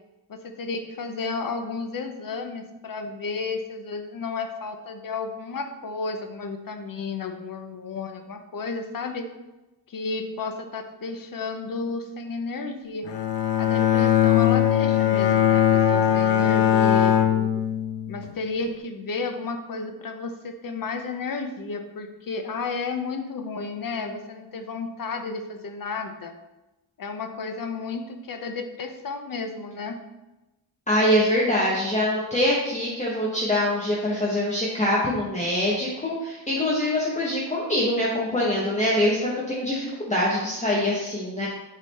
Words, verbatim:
você teria que fazer alguns exames para ver se às vezes não é falta de alguma coisa, alguma vitamina, algum hormônio, alguma coisa, sabe? Que possa estar te deixando sem energia. A depressão, ela deixa mesmo, né, a pessoa sem energia e tudo. Mas teria que ver alguma coisa para você ter mais energia, porque, ah, é muito ruim, né? Você não ter vontade de fazer nada. É uma coisa muito que é da depressão mesmo, né? Ai, é verdade. Já anotei aqui que eu vou tirar um dia para fazer um check-up no médico. Inclusive, você pode ir comigo, me acompanhando, né? Mesmo que eu tenho dificuldade de sair assim, né?